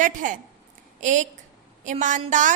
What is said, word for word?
है। एक ईमानदार